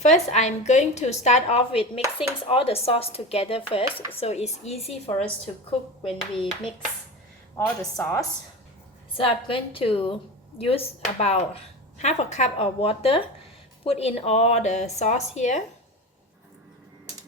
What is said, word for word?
First, I'm going to start off with mixing all the sauce together first, so it's easy for us to cook when we mix all the sauce. So I'm going to use about half a cup of water, put in all the sauce here.